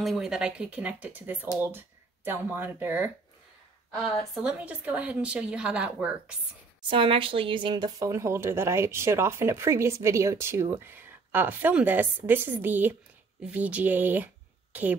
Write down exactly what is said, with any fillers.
only way that I could connect it to this old Dell monitor. Uh, so let me just go ahead and show you how that works. So I'm actually using the phone holder that I showed off in a previous video to uh, film this. This is the V G A cable